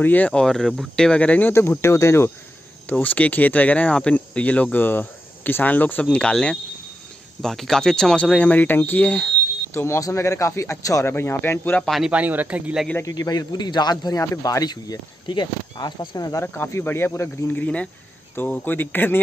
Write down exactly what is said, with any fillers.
है और भुट्टे वगैरह नहीं होते, भुट्टे होते हैं जो, तो उसके खेत वगैरह हैं यहाँ पे ये लोग किसान लोग सब निकाल रहे हैं। बाकी काफ़ी अच्छा मौसम है, हमारी टंकी है तो मौसम वगैरह काफ़ी अच्छा हो रहा है भाई यहाँ पे। एंड पूरा पानी पानी हो रखा है, गीला गीला, क्योंकि भाई पूरी रात भर यहाँ पे बारिश हुई है। ठीक है, आसपास का नज़ारा काफ़ी बढ़िया है, पूरा ग्रीन ग्रीन है, तो कोई दिक्कत नहीं है।